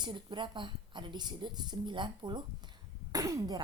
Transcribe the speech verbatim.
sudut berapa? Ada di sudut sembilan puluh derajat.